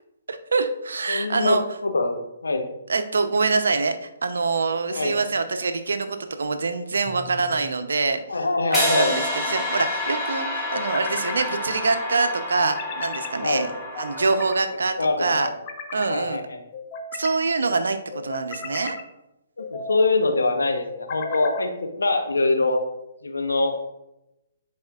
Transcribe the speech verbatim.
そんなあの、ことがあった。はい。えっと、ごめんなさいね。あの、すはい。いません。私が理系のこととかも全然わからないので、はいはいあれはいはい。なんですけど、じゃあ、ほら、よく、あの、あれですよね。物理学科とか、なんですかね。はい。あの、情報学科とか、があったり。うんはいはうん。いはい。そういうのがないってことなんですね。そうですね。そういうのではないですね。本当入ってからいろいろ自分の